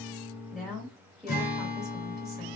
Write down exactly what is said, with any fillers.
Now, here Papa is going to sing.